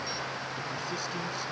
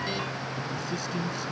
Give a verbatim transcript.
the persistence